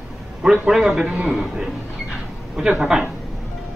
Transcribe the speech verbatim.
これ、これがベルムードで、こっちは高いんです。